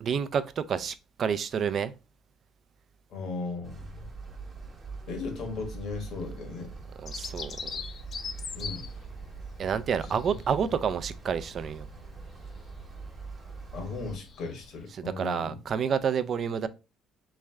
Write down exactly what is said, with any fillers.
輪郭とかしっかりしとる目。ああ。え、じゃあ単発似合いそうだけどね。あ、そう。うん。え、なんてやろ、顎、顎とかもしっかりしとるんよ。顎もしっかりしとる。だから髪型でボリュームだ